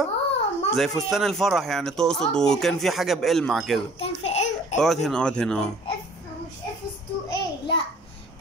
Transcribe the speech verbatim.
زي فستان الفرح يعني تقصد، وكان في حاجه بإلمع كده. كان في اقعد هنا اقعد هنا اه مش اف اس تو اي لا